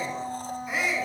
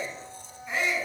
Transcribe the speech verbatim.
(no speech)